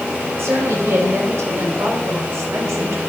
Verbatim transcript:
Certainly pay attention and thoughtful. That's interesting.